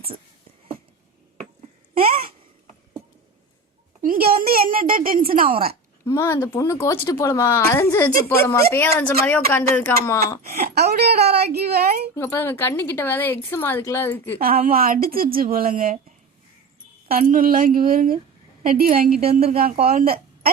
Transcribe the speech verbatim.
இங்க வந்து என்னட்ட டென்ஷன் ஆகுறேன். அம்மா அந்த பொண்ணு கோச்சிட்டு போலமா, அலைஞ்சு வச்சு போலமா, பேரஞ்ச மாதிரியே உட்காந்து இருக்காமா. அப்படியாடா ராக்கி பாய்? இங்க கண்ணு கிட்ட வேற எக்ஸமா அதுக்கெல்லாம் இருக்கு. ஆமா அடிச்சிருச்சு போலங்க, கண்ணுலாம் இங்க பாருங்க, அடி வாங்கிட்டு வந்திருக்கான் குழந்தை.